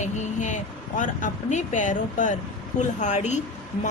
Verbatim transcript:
नहीं हैं और अपने पैरों पर कुल्हाड़ी